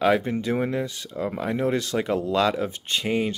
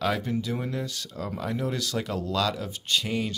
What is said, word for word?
I've been doing this, um, I noticed like a lot of change.